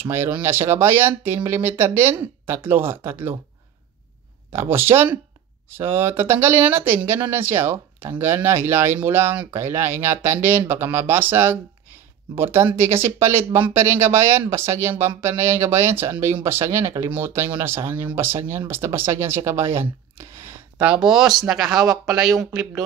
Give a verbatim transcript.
Mayroon nga siya kabayan, ten millimeter din, tatlo ha, tatlo. Tapos yan, so tatanggalin na natin, ganun lang siya oh. Tanggal na, hilahin mo lang, kailangan ingatan din, baka mabasag. Importante kasi palit bumper yung kabayan, basag yung bumper na yan kabayan. Saan ba yung basag niya? Nakalimutan ko na saan yung basag niyan, basta basag yan siya kabayan. Tapos nakahawak pala yung clip doon.